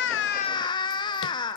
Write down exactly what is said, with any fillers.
(no speech)